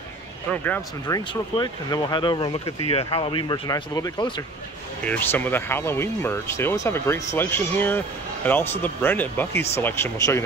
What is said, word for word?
We're gonna grab some drinks real quick, and then we'll head over and look at the uh, Halloween merchandise a little bit closer. Here's some of the Halloween merch. They always have a great selection here, and also the brand at Buc-ee's selection. We'll show you